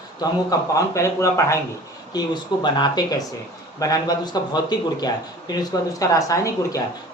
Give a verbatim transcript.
तो हम वो कंपाउंड पहले पूरा पढ़ाएंगे कि उसको बनाते कैसे हैं, बनाने के बाद उसका भौतिक गुण क्या है, फिर उसके बाद उसका रासायनिक गुण क्या है,